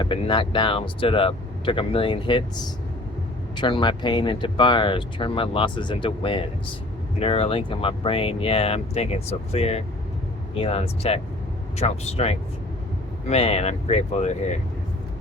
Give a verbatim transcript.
I've been knocked down, stood up, took a million hits, turned my pain into fires, turned my losses into wins. Neuralink in my brain, yeah, I'm thinking so clear. Elon's tech, Trump's strength. Man, I'm grateful they're here.